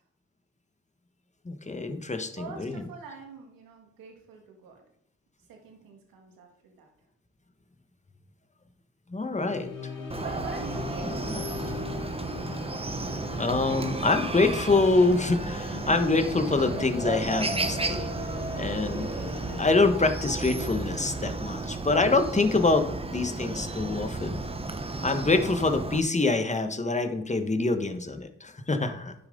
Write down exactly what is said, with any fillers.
Okay, interesting. First of Very. all, I am, you know, grateful to God. Second things comes after that. All right. What what about you? Um, I'm grateful. I'm grateful for the things I have mostly, and I don't practice gratefulness that much. But I don't think about these things too often. I'm grateful for the P C I have so that I can play video games on it.